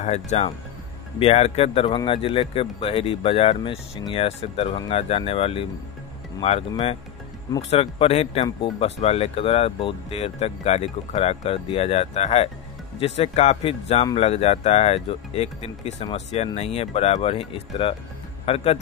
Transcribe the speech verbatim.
है जाम। बिहार के दरभंगा जिले के बहरी बाजार में सिंघिया से दरभंगा जाने वाली मार्ग में मुख्य सड़क पर ही टेम्पो बस वाले के द्वारा बहुत देर तक गाड़ी को खड़ा कर दिया जाता है, जिससे काफ़ी जाम लग जाता है, जो एक दिन की समस्या नहीं है। बराबर ही इस तरह हरकत